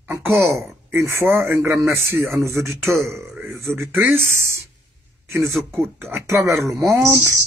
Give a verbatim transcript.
Encore une fois, un grand merci à nos auditeurs et aux auditrices qui nous écoutent à travers le monde.